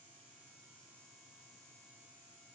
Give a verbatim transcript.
(no speech)